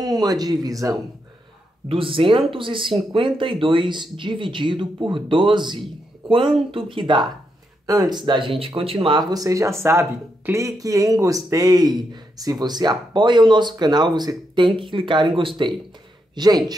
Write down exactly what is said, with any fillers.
uma divisão. duzentos e cinquenta e dois dividido por doze. Quanto que dá? Antes da gente continuar, você já sabe, clique em gostei. Se você apoia o nosso canal, você tem que clicar em gostei. Gente,